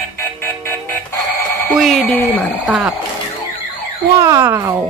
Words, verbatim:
Widih, mantap. Wow.